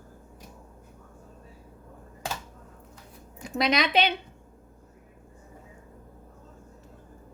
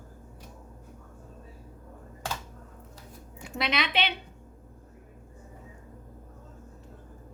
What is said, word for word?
Tikman natin.